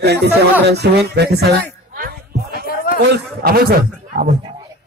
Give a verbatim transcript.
twenty-seven runs to win. twenty-seven. Amol sir. Amol.